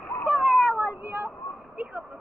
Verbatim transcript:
volvió. Dijo, pues